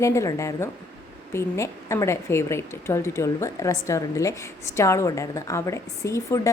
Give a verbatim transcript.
ലെൻറ്റിലുണ്ടായിരുന്നു. പിന്നെ നമ്മുടെ favourite twelve to twelve റെസ്റ്റോറൻറ്റിലെ സ്റ്റാളും ഉണ്ടായിരുന്നു. അവിടെ സീ ഫുഡ്